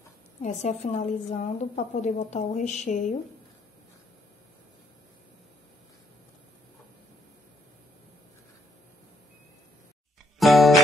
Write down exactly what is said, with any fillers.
Essa é a finalizando para poder botar o recheio.